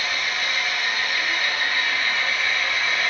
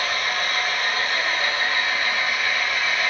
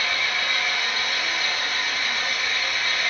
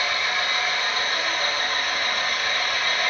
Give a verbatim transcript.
(no speech)